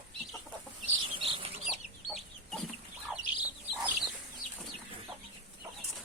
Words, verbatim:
(no speech)